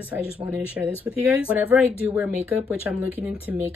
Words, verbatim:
So I just wanted to share this with you guys. Whenever I do wear makeup, which I'm looking into makeup